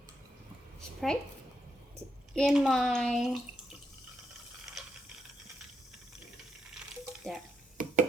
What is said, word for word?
Sprite in my, there.